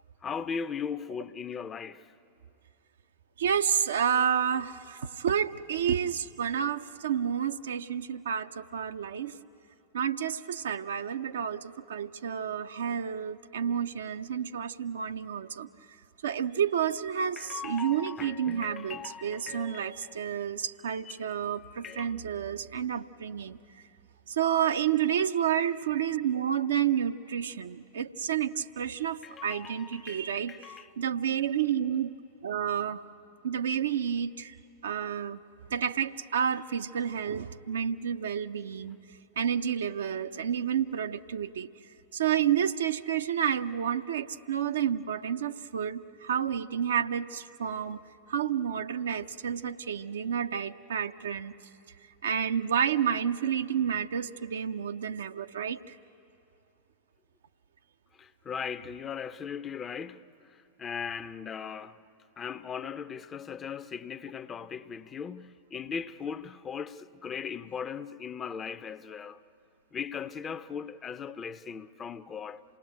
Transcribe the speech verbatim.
How do you view food in your life? Yes, uh, food is one of the most essential parts of our life, not just for survival but also for culture, health, emotions, and social bonding also. So every person has unique eating habits based on lifestyles, culture, preferences, and upbringing. So, in today's world, food is more than nutrition. It's an expression of identity, right? The way we eat, uh, the way we eat, uh, that affects our physical health, mental well-being, energy levels, and even productivity. So, in this discussion, I want to explore the importance of food, how eating habits form, how modern lifestyles are changing our diet pattern, and why mindful eating matters today more than ever, right? Right, you are absolutely right. And uh, I'm honored to discuss such a significant topic with you. Indeed, food holds great importance in my life as well. We consider food as a blessing from God,